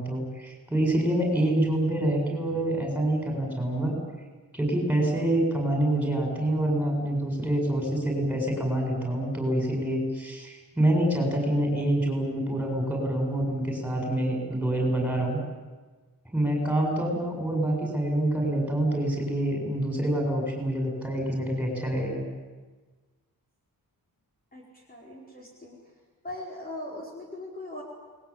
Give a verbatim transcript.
हूँ। तो इसीलिए मैं एक जॉब पे रह के और ऐसा नहीं करना चाहूँगा, क्योंकि पैसे कमाने मुझे आते हैं और मैं अपने दूसरे सोर्सेज़ से भी पैसे कमा लेता हूँ। तो इसीलिए मैं नहीं चाहता कि मैं एक जॉब में पूरा हुकअप रहूँ और उनके साथ में लॉयल बना रहूँ। मैं काम तो अपना और बाकी साइड में कर लेता हूँ, तो इसीलिए दूसरे वाला ऑप्शन मुझे लगता है कि मेरे लिए अच्छा रहेगा। अच्छा, इंटरेस्टिंग। पर अ, उसमें तुम्हें कोई